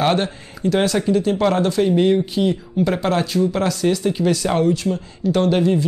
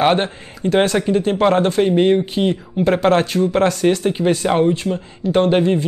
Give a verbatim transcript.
Então essa quinta temporada foi meio que um preparativo para a sexta, que vai ser a última, então deve vir